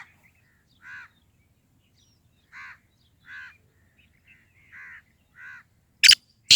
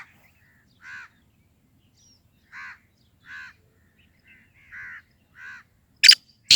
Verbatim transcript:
(no speech)